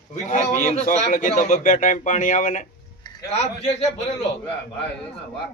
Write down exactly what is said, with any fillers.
ભીમ ચોક લગી તો બબ્બે ટાઈમ પાણી આવે ને.